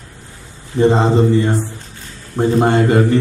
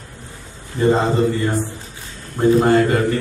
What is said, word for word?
यदा दुनिया मजमा करनी